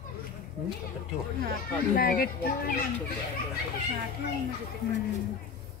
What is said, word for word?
bag